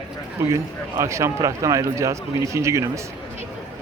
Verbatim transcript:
Bugün akşam Prag'dan ayrılacağız. Bugün ikinci günümüz.